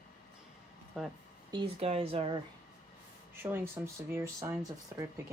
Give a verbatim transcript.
But these guys are showing some severe signs of thrip again.